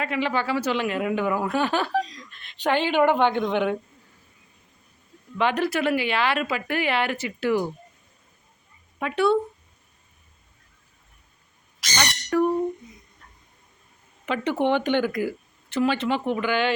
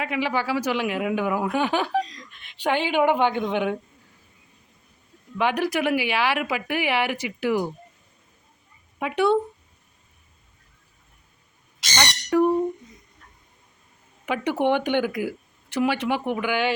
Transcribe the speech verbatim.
கண்ணில் பார்க்காம சொல்லுங்க ரெண்டு பேரும். சைடோட பார்க்குது பாரு. பதில் சொல்லுங்க. யாரு பட்டு யாரு சிட்டு? பட்டு பட்டு பட்டு கோவத்தில் இருக்குது. சும்மா சும்மா கூப்பிடுற.